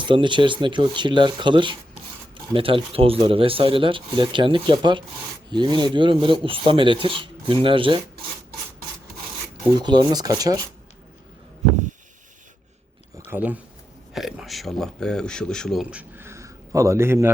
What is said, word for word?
Pastanın içerisindeki o kirler kalır. Metal tozları vesaireler iletkenlik yapar. Yemin ediyorum böyle usta meletir. Günlerce uykularınız kaçar. Bakalım. Hey maşallah be, ışıl ışıl olmuş. Valla lehimler